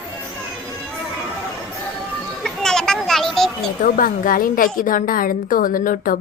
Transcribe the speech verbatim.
ഏതോ ബംഗാളി ഉണ്ടാക്കിയതുകൊണ്ടാണെന്ന് തോന്നുന്നു കേട്ടോ.